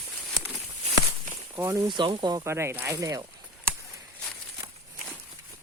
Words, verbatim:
กอหนึ่งสองกอก็ได้หลายแล้ว